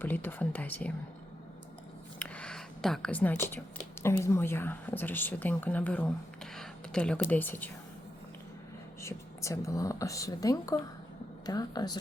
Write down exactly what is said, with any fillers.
політу фантазії. Так, значить, візьму я, зараз швиденько наберу петельок десять, щоб це було швиденько та